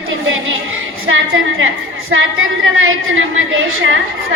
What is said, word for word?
ಸ್ವಾತಂತ್ರ್ಯ ಸ್ವಾತಂತ್ರ್ಯವಾಯಿತು ನಮ್ಮ ದೇಶ.